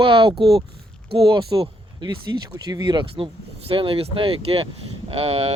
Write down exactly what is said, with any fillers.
палку, косу, лісічку чи віракс, ну все навісне, яке е,